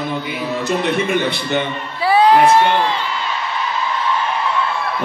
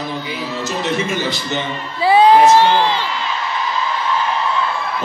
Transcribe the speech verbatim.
좀 더 힘을 냅시다. 네. Let's go.